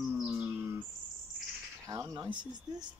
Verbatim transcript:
Hmm. How nice is this?